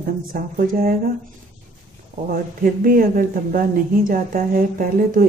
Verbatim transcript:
एकदम साफ हो जाएगा। और फिर भी अगर धब्बा नहीं जाता है, पहले तो